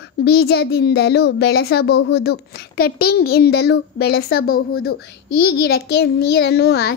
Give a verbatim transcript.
ಬೀಜದಿಂದಲೂ ಬೆಳೆಸಬಹುದು, ಕಟ್ಟಿಂಗ್ ಇಂದಲೂ ಬೆಳೆಸಬಹುದು. ಈ ಗಿಡಕ್ಕೆ ನೀರನ್ನು ಹಾಕಿ